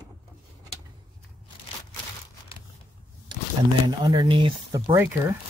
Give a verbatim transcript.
And then underneath the breaker,